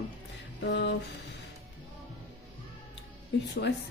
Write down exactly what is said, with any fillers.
Uh, it was